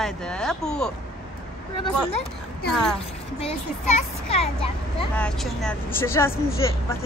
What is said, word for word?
Haydi bu arabasında ha. Böyle ses çıkaracaktı. Ha, çönlerdi. Düşeceğiz müze.